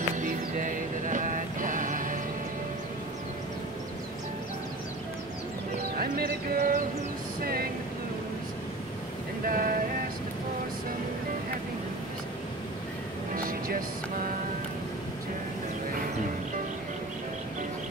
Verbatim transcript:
be the day that I die. I met a girl who sang the blues, and I asked her for some happy news. She just smiled and turned away.